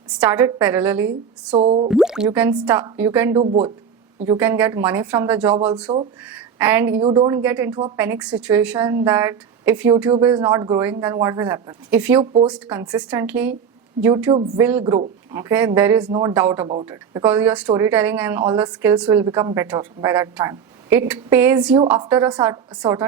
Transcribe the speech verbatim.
started parallelly, so you can start you can do both. You can get money from the job also, and you don't get into a panic situation that if YouTube is not growing, then what will happen? If you post consistently, YouTube will grow. Okay, there is no doubt about it, because your storytelling and all the skills will become better by that time. It pays you after a certain